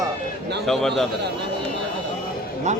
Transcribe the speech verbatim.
সবার দাদা